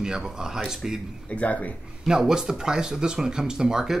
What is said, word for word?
You have a high speed. Exactly. Now, what's the price of this when it comes to the market?